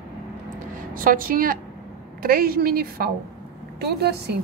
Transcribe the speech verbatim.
Só tinha três minifal, tudo assim.